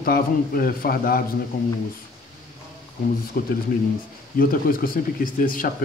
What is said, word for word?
estavam é, fardados, né, como os, como os escoteiros mirins. E outra coisa que eu sempre quis ter, esse chapéu.